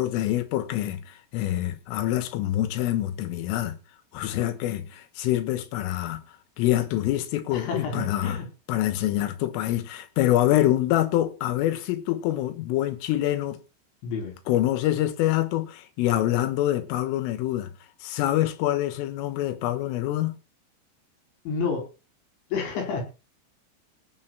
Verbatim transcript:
de ir porque eh, hablas con mucha emotividad, o sea que sirves para guía turístico y para, para enseñar tu país. Pero a ver, un dato, a ver si tú como buen chileno Dime. conoces este dato y hablando de Pablo Neruda, ¿sabes cuál es el nombre de Pablo Neruda? No.